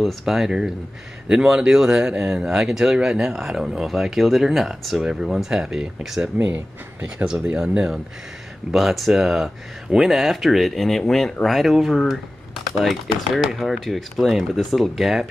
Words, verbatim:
a spider and didn't want to deal with that, and I can tell you right now, I don't know if I killed it or not, so everyone's happy except me because of the unknown. But uh, went after it, and it went right over, like, it's very hard to explain, but this little gap